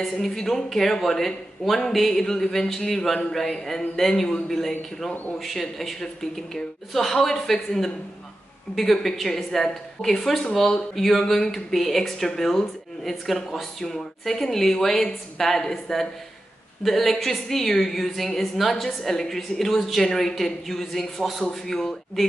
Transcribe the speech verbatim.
And if you don't care about it, one day it will eventually run dry, and then you will be like, you know, oh shit, I should have taken care of it. So how it affects in the bigger picture is that, okay, first of all, you're going to pay extra bills and it's gonna cost you more. Secondly, why it's bad is that the electricity you're using is not just electricity, it was generated using fossil fuel. They